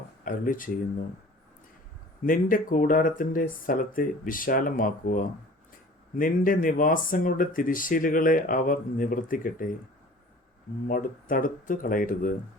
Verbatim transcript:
അരുളി ചെയ്യുന്നു. നിന്റെ കൂടാരത്തിൻ്റെ സ്ഥലത്തെ വിശാലമാക്കുക, നിന്റെ നിവാസങ്ങളുടെ തിരശ്ശീലുകളെ അവർ നിവർത്തിക്കട്ടെ. മടു തടുത്തു കളയരുത്.